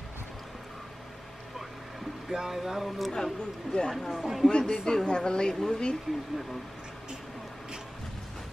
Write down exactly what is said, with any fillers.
Guys, I don't know what movie we got. What did they do? Have a late movie?